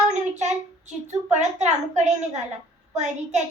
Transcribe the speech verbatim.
विचार चिचू पळत रामूकडे निघाला. परी त्याच्या